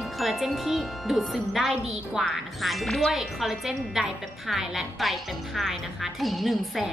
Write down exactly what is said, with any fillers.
คอลลาเจนที่ดูดซึมได้ดีกว่านะคะด้วยคอลลาเจนไดเปปไทด์และไตรเปปไทด์นะคะถึง หนึ่งแสน